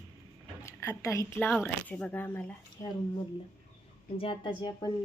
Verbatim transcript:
आता इथलं आवरायचं आहे बघा आम्हाला ह्या रूममधलं. म्हणजे आता जे आपण